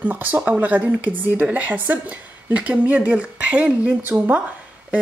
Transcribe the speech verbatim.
تنقصوا اولا غادي كتزيدوا على حسب الكميه ديال الطحين اللي نتوما